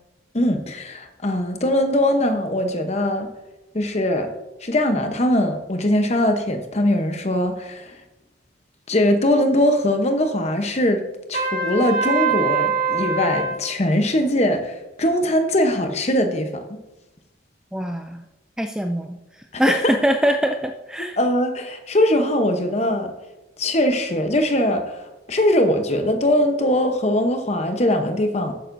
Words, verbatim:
嗯，呃，多伦多呢，我觉得就是是这样的，他们我之前刷到帖子，他们有人说，这个多伦多和温哥华是除了中国以外，全世界中餐最好吃的地方。哇，太羡慕了。呃，说实话，我觉得确实就是，甚至我觉得多伦多和温哥华这两个地方。